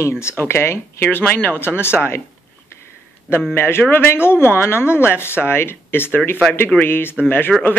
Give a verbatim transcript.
means, okay? Here's my notes on the side. The measure of angle one on the left side is thirty-five degrees. The measure of